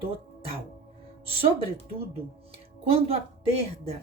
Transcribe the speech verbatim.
total, sobretudo quando a perda